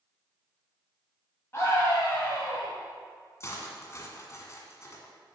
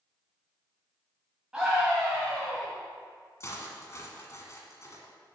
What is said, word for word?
(no speech)